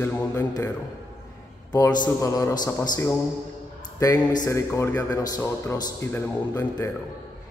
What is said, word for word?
del mundo entero. Por su dolorosa pasión, ten misericordia de nosotros y del mundo entero.